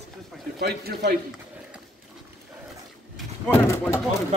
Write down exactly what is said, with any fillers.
You're fighting, you're fighting. Come on, everybody, come on.